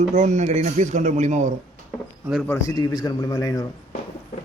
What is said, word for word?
Brown கேட்டிங்கன்னா piece counter மூலிமா வரும். அங்கே இருப்பார் சீட்டுக்கு பீஸ் கவுண்டர் மூலிமா லைன் வரும்.